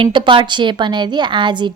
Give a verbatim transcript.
front part shape అనేది as it